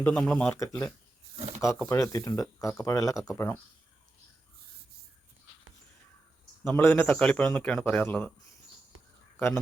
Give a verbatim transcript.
വീണ്ടും നമ്മൾ മാർക്കറ്റിൽ കാക്കപ്പഴം എത്തിയിട്ടുണ്ട്. കാക്കപ്പഴമല്ല, കക്കപ്പഴം. നമ്മളിതിനെ തക്കാളിപ്പഴം എന്നൊക്കെയാണ് പറയാറുള്ളത്. കാരണം